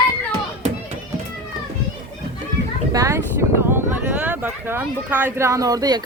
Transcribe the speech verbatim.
Ben şimdi onları bakın bu kaydıran orada yakın.